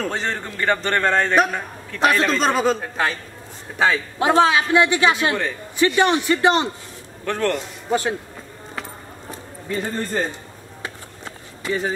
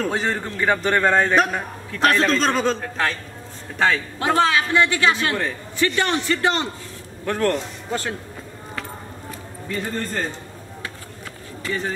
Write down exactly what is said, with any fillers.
ওই যে এরকম গিটাপ ধরে বেড়ায় দেখ না কি টাই লাগাই টাই টাই মারবা আপনি এদিকে আসেন সিট ডাউন সিট ডাউন বসবো বসেন বিয়ে শাদী হইছে বিয়ে